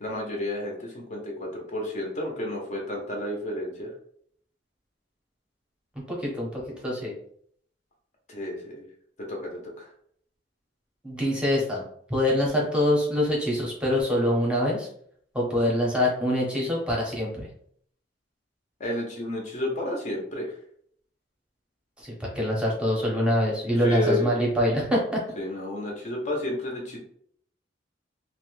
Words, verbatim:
La mayoría de gente, cincuenta y cuatro por ciento, aunque no fue tanta la diferencia. Un poquito, un poquito, sí. Sí, sí, te toca, te toca. Dice esta, poder lanzar todos los hechizos pero solo una vez o poder lanzar un hechizo para siempre. El hechizo, un hechizo para siempre. Sí, ¿para qué lanzar todo solo una vez? Y lo Sí, lanzas mal y paila. sí, no, un hechizo para siempre, el hechizo.